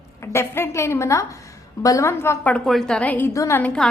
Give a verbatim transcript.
Definitely ನಿಮ್ಮನ್ನ ಬಲವಂತವಾಗಿ ಪಡ್ಕೊಳ್ತಾರೆ. ಇದು ನನಗೆ